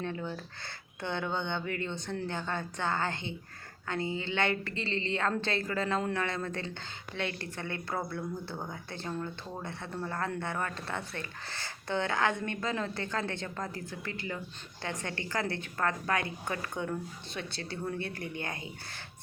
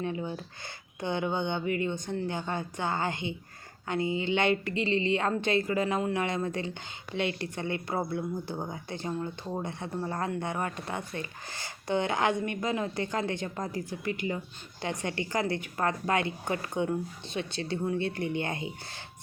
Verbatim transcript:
चॅनलवर. तर बघा व्हिडिओ संध्याकाळचा आहे आणि लाईट गेलेली. आमच्या इकडं ना उन्हाळ्यामध्ये लाईटीचा लई प्रॉब्लेम होतो बघा, त्याच्यामुळं थोडासा तुम्हाला अंधार वाटत असेल. तर आज मी बनवते कांद्याच्या पातीचं पिठलं. त्यासाठी कांद्याची पात बारीक कट करून स्वच्छ धुवून घेतलेली आहे.